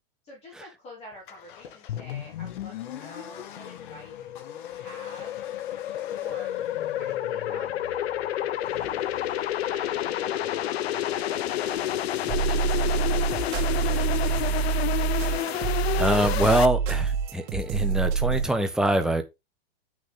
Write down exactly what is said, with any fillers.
So just to close out our conversation today, I would love to know what advice you have. Uh, well, in uh, twenty twenty-five, I